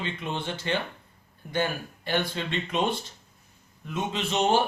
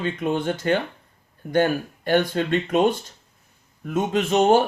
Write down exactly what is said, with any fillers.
we close it here, then else will be closed. Loop is over.